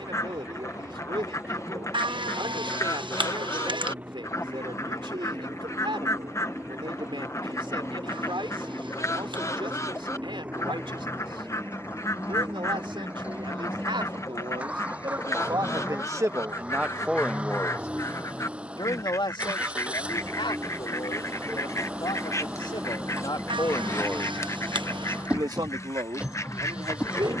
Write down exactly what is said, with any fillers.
sustainability is really people understand that they're demanding things that are mutually incompatible when they demand peace at any price, but also justice and righteousness. During the last century, at least half of the wars fought have been civil and not foreign wars. During the last century, at least half of the wars fought have been civil and not foreign wars. On the globe, and it has